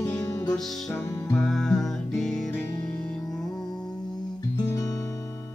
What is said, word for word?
ingin bersama